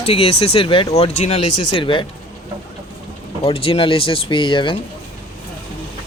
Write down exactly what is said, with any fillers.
ঠিক এসএস এর bat, original SS এর ব্যাট, অরিজিনাল এসএস পেয়ে যাবেন।